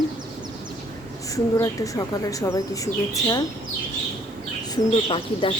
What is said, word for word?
সুন্দর একটা সকালের সবাইকে শুভেচ্ছা। সুন্দর পাখি ডাক